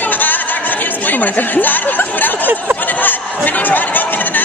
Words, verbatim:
Oh my God.